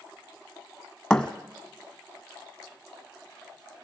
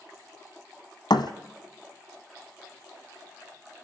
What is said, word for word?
(no speech)